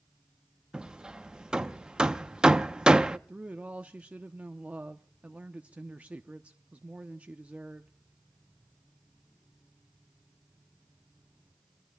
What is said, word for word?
But through it all, she should have known love, had learned its tender secrets, was more than she deserved.